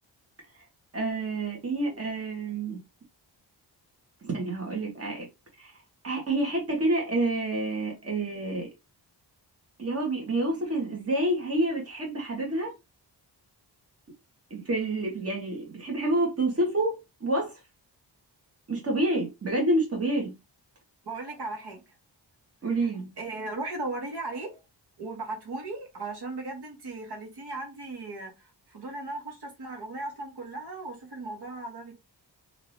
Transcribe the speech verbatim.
آآ إيه آمم ثانية هاقول لِك آآ ه هي حتّة كده آآ آآ اللي هو بي بيوصف إز إزاي هي بتحب حبيبها في ال يعني بتحب حبيبها وبتوصفه بوصف مش طبيعي، بجد مش طبيعي. باقول لِك على حاجة قولي لي. آآ روحي دوّري لي عليه وابعتيه لي علشان بجد أنتِ خلّيتيني عندي فضول إن أنا أخُش أسمع الأغنية أصلًا كُلّها وأشوف الموضوع ده بي